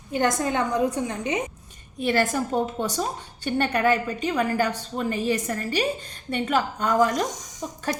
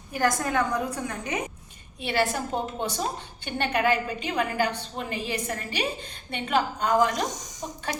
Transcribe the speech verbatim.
ఈ రసం ఇలా మరుగుతుందండి. ఈ రసం పోపు కోసం చిన్న కడాయి పెట్టి వన్ అండ్ హాఫ్ స్పూన్ నెయ్యి వేసానండి. దీంట్లో ఆవాలు, ఒక్క